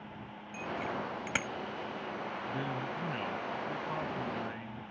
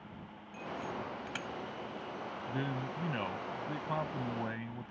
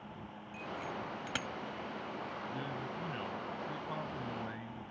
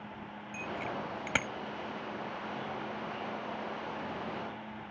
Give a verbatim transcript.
Then, you know, we talked in the rain.